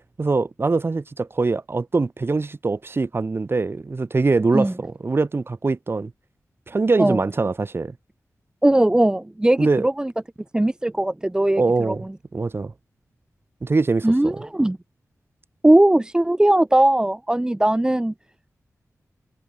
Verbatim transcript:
그래서 나는 사실 진짜 거의 어떤 배경 지식도 없이 갔는데, 그래서 되게 놀랐어. 응. 우리가 좀 갖고 있던 편견이 좀 어, 많잖아, 사실. 어, 어. 얘기 근데, 들어보니까 되게 재밌을 것 같아. 너 어, 얘기 어, 들어보니까. 맞아. 되게 음, 재밌었어. 오, 신기하다. 아니, 나는